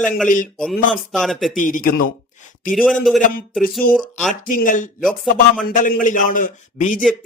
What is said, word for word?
മണ്ഡലങ്ങളിൽ ഒന്നാം സ്ഥാനത്തെത്തിയിരിക്കുന്നു. തിരുവനന്തപുരം, തൃശൂർ, ആറ്റിങ്ങൽ ലോക്സഭാ മണ്ഡലങ്ങളിലാണ് ബി ജെ പി